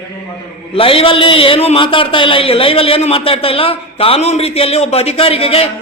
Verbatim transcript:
Live ಅಲ್ಲಿ ಏನು ಮಾತಾಡ್ತಾ ಇಲ್ಲ, ಇಲ್ಲಿ ಲೈವ್ ಅಲ್ಲಿ ಏನು ಮಾತಾಡ್ತಾ ಇಲ್ಲ. ಕಾನೂನು ರೀತಿಯಲ್ಲಿ ಒಬ್ಬ ಅಧಿಕಾರಿಗೆ